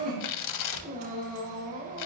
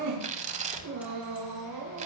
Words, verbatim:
(no speech)